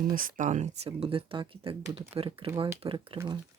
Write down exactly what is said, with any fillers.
не станеться. Буде так і так буду перекриваю, перекриваю.